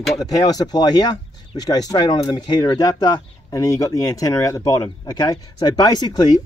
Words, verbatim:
You've got the power supply here, which goes straight onto the Makita adapter, and then you've got the antenna out the bottom. Okay, so basically